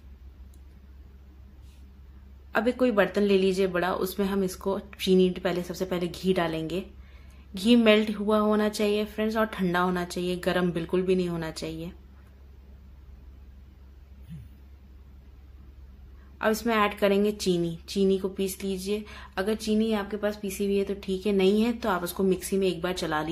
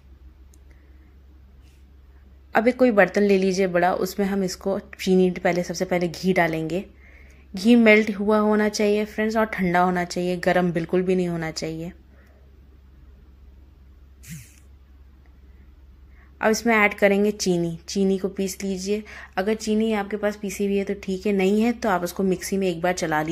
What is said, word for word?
अब एक कोई बर्तन ले लीजिए बड़ा, उसमें हम इसको चीनी पहले सबसे पहले घी डालेंगे। घी मेल्ट हुआ होना चाहिए फ्रेंड्स और ठंडा होना चाहिए, गरम बिल्कुल भी नहीं होना चाहिए। अब इसमें ऐड करेंगे चीनी। चीनी को पीस लीजिए। अगर चीनी आपके पास पीसी हुई है तो ठीक है, नहीं है तो आप उसको मिक्सी में एक बार चला लीजिए।